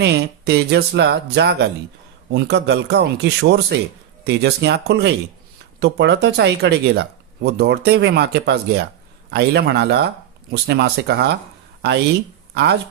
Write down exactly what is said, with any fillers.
तेजसला जाग आली. उनका गलका उनकी शोर से तेजस की आंख खुल गई. तो पळतच आईकडे गेला. वो दौड़ते हुए माँ के पास गया. आईला म्हणाला. उसने माँ से कहा, आई आज